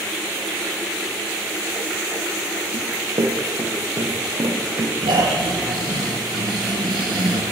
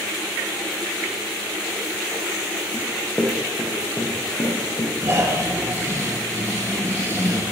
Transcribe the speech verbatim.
(no speech)